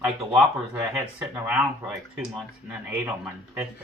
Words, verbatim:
like the Whoppers that I had sitting around for like two months and then ate them and